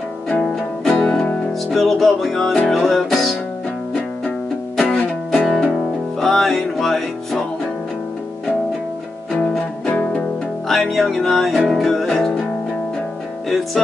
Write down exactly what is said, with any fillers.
Spittle bubbling on your lips, fine white foam. I'm young and I am good. It's